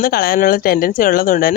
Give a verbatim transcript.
കളയാനുള്ള tendency ഉള്ളതുകൊണ്ട് തന്നെ